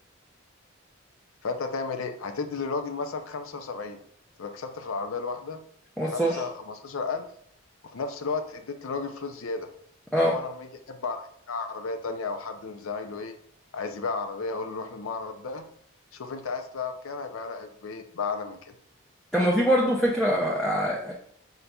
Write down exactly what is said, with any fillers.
فانت هتعمل ايه؟ هتدي للراجل مثلا خمسة وسبعين، تبقى كسبت في العربيه الواحده خمسة خمستاشر. خمستاشر ألف، وفي نفس الوقت اديت للراجل فلوس زياده. اللي هو اه. لما يجي يحب ع- عربيه تانيه، او حد من زمايله ايه عايز يبيع عربيه، اقول له روح المعرض ده، شوف انت عايز تلعب كام، هيبقى لك بايه باعلى من كده. طب ما في برضه فكرة، آه،